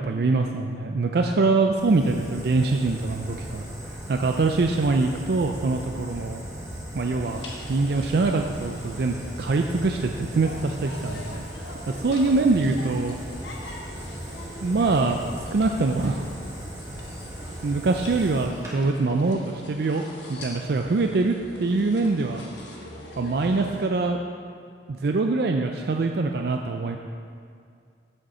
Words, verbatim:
読みますので、昔からそうみたいですよ、原始人との動きが。なんか新しい島に行くと、そのところも、まあ、要は人間を知らなかったことを全部刈り尽くして絶滅させてきたので、そういう面で言うと、まあ少なくとも昔よりは動物守ろうとしてるよみたいな人が増えてるっていう面では、まあ、マイナスからゼロぐらいには近づいたのかなと思います。